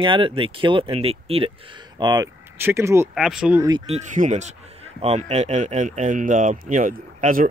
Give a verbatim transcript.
at it, they kill it and they eat it. Uh, chickens will absolutely eat humans, um, and and and, and uh, you know, as a